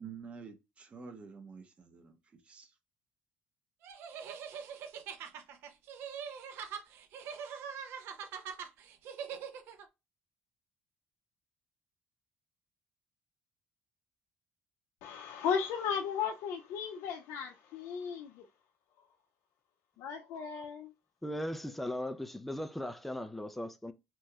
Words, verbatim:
نوید چهار دقیقه مایک ندارم فیکس. خوش اومدی حسین. پینگ بزن پینگ. باشه مرسی سلامت باشید. بذار تو رختکنم لباس عوض کن.